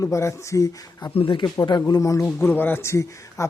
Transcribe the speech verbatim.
বাড়াচ্ছি, আপনাদেরকে পটাগুলো লোকগুলো বাড়াচ্ছি।